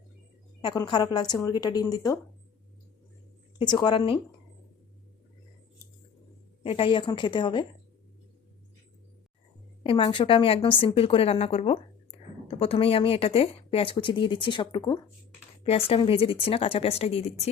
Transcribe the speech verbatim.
এখন খারাপ লাগছে মুরগিটা ডিম দিত, কিছু করার নেই, এটাই এখন খেতে হবে। এই মাংসটা আমি একদম সিম্পল করে রান্না করব। তো প্রথমেই আমি এটাতে পেঁয়াজ কুচি দিয়ে দিচ্ছি সবটুকু। পেঁয়াজটা আমি ভেজে দিচ্ছি না, কাঁচা পেঁয়াজটাই দিয়ে দিচ্ছি।